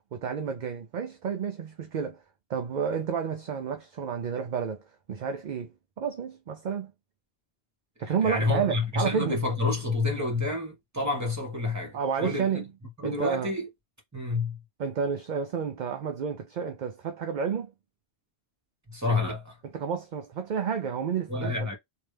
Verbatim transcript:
وتعليم مجاني ماشي، طيب ماشي مفيش مشكله. طب انت بعد ما تشتغل مالكش شغل عندنا، روح بلدك مش عارف ايه، خلاص ماشي مع السلامه. لكن هم لا، يعني هم تعالى تعالى عشان ما خدمه. بيفكروش خطوتين لقدام طبعا بيخسروا كل حاجه. اه كل معلش اللي يعني. بيفكروا انت دلوقتي. امم انت مش مثلا انت احمد زويل، انت اكتشف- انت استفدت حاجه بالعلم؟ الصراحه لا. انت كمصري ما استفدتش اي حاجه، هو مين اللي ولا اي استفاد؟ حاجه.